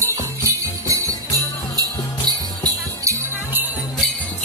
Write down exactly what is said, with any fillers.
(no speech)